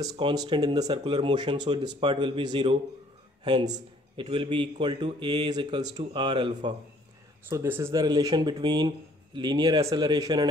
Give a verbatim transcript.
is constant in the circular motion, so this part will be zero, hence it will be equal to A is equals to R alpha. So this is the relation between linear acceleration and